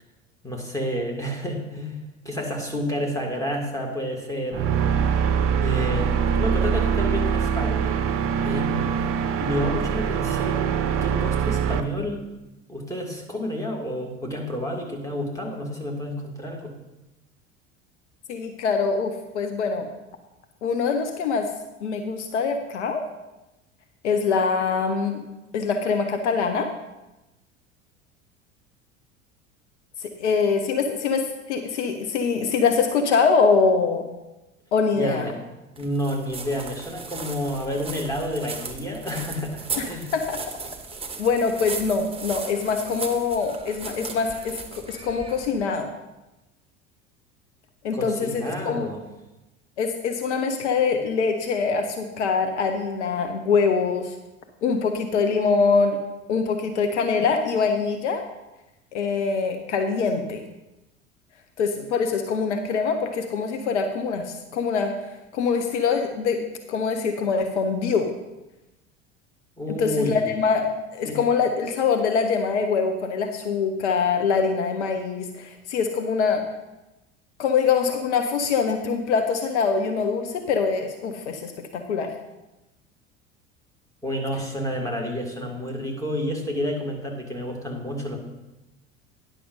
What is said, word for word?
No sé, quizás ese azúcar, esa grasa puede ser. Eh, no, pero también también en España. Eh, me llama mucho la atención qué postre español ustedes comen allá o, o que has probado y que te ha gustado. No sé si me puedes contar algo. Sí, claro, uf, pues bueno, uno de los que más me gusta de acá es la, mm, es la crema catalana. Sí, eh, ¿sí, me- sí me- sí- sí- sí- sí la has escuchado o, o ni Ya, idea? no, ni idea. Me suena como a ver un helado de vainilla. Bueno, pues no, no, es más como, es, ma- es más, es, co- es como cocinado. Entonces es Cocinado. como, es, es una mezcla de leche, azúcar, harina, huevos, un poquito de limón, un poquito de canela y vainilla eh, caliente. Entonces, por eso es como una crema, porque es como si fuera como una, como una, como un estilo de, de, ¿cómo decir? Como de fondue. Entonces la Uy. yema, es como la- el sabor de la yema de huevo con el azúcar, la harina de maíz. Sí, es como una, como digamos, como una fusión entre un plato salado y uno dulce, pero es, uf, es espectacular. Uy, no, suena de maravilla, suena muy rico. Y eso te quería comentar de que me gustan mucho los